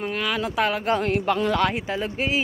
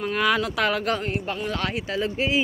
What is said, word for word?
Mga ano talaga, ibang lahi talaga eh.